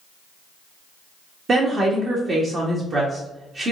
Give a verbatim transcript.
Then hiding her face on his breast, she